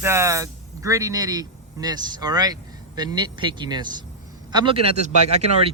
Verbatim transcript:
the gritty nittiness, all right? The nitpickiness. I'm looking at this bike. I can already